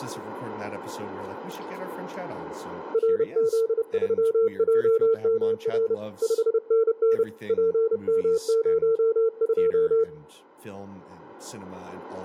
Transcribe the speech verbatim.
Since we're recording that episode, we were like, we should get our friend Chad on. So here he is. And we are very thrilled to have him on. Chad loves everything movies and theater and film and cinema and all